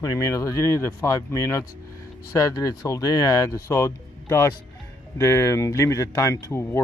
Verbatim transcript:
twenty minutes. You need the five minutes. Saturday it's all day. I had so that's the limited time to work.